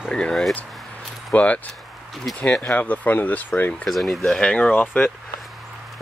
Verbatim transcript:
friggin' right. But he can't have the front of this frame because I need the hanger off it.